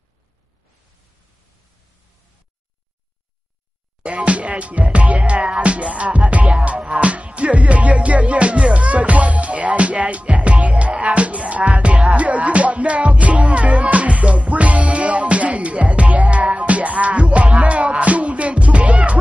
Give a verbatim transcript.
Yeah, yeah, yeah, yeah, yeah, yeah. Yeah, yeah, yeah, yeah, yeah, yeah. Say what? Yeah, yeah, yeah, yeah, yeah, yeah. Yeah, you are now tuned into the real. Yeah, yeah, yeah, yeah, yeah. You are now tuned into the real.